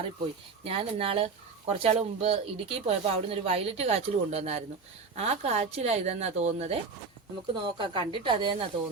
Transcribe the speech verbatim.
മാറിപ്പോയി. ഞാൻ ഇന്നാള് കുറച്ചാൾ മുമ്പ് ഇടുക്കി പോയപ്പോൾ അവിടെ നിന്ന് ഒരു വയലറ്റ് കാച്ചിൽ കൊണ്ടുവന്നായിരുന്നു. ആ കാച്ചിലാണ് ഇതെന്നാ തോന്നുന്നത്. നമുക്ക് നോക്കാം, കണ്ടിട്ട് അതേന്നാ തോന്നുന്നത്.